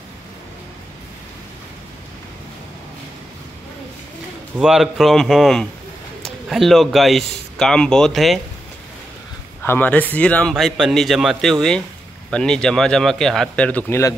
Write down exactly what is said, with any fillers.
Work from home. Hello guys, काम बहुत है। हमारे श्री राम भाई पन्नी जमाते हुए, पन्नी जमा जमा के हाथ पैर दुखने लग